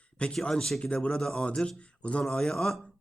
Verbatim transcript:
Peki aynı şekilde burada A'dır. O zaman A'ya A